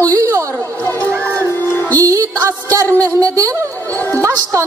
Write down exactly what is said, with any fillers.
Uyuyor. Yiğit asker Mehmet'im baştan